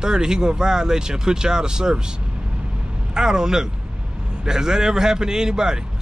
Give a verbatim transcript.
thirty, he gonna violate you and put you out of service. I don't know. Has that ever happened to anybody?